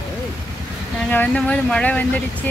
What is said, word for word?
நாங்கள் வந்தபோது மழை வந்துடுச்சு.